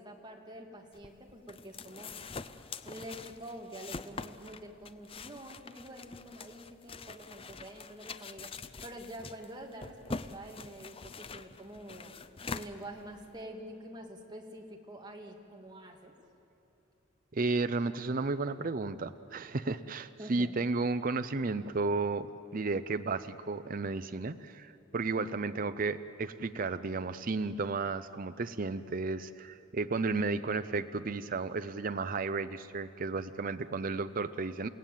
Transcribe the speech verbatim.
esta parte del paciente, pues porque es como un léxico, un dialecto muy, muy del común. No, es que hijo de eso, como ahí, que tiene por los antecedentes de la familia. Pero ya cuando es la respuesta del médico, que tiene como un, un lenguaje más técnico y más específico, ahí, ¿cómo haces? Eh, realmente es una muy buena pregunta. Sí, tengo un conocimiento, diría que básico en medicina, porque igual también tengo que explicar, digamos, síntomas, cómo te sientes. Eh, cuando el médico en efecto utiliza, eso se llama high register, que es básicamente cuando el doctor te dice,